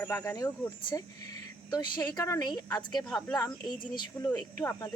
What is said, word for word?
বাগানেও ঘটছে। তো সেই কারণেই আজকে ভাবলাম এই জিনিসগুলো একটু আপনাদের